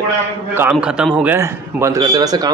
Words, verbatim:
काम खत्म हो गया, बंद करते। वैसे काम